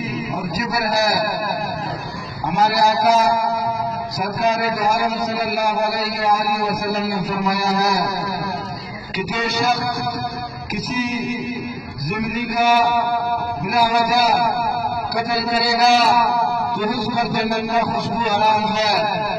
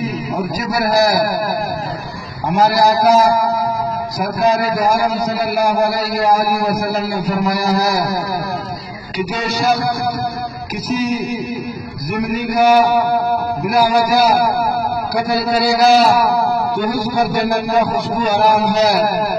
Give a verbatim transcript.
और जिक्र है हमारे आका सरकार दो आलम सल्लल्लाहु अलैहि वसल्लम ने फरमाया है कि जो शख्स किसी ज़िम्मी का बिना वजह कत्ल करेगा तो उस पर जन्नत का खुशबू हराम है।